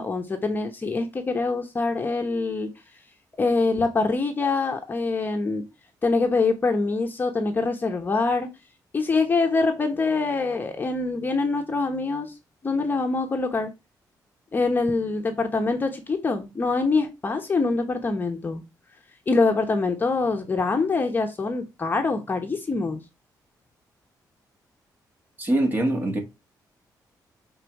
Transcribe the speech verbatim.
once. Tener, si es que querés usar el, eh, la parrilla, en- tenés que pedir permiso, tenés que reservar. Y si es que de repente en- vienen nuestros amigos, ¿dónde les vamos a colocar? En el departamento chiquito. No hay ni espacio en un departamento. Y los departamentos grandes ya son caros, carísimos. Sí, entiendo, entiendo.